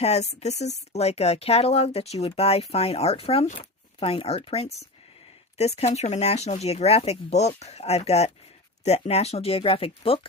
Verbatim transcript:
has, this is like a catalog that you would buy fine art from, fine art prints. This comes from a National Geographic book. I've got the National Geographic book